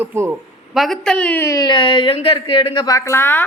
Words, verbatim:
உப்பு வகுத்தல் எங்கே இருக்குது எடுங்க பார்க்கலாம்.